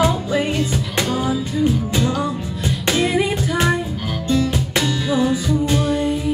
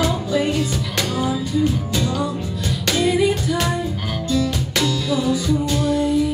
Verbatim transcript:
always on too long. Anytime it goes away.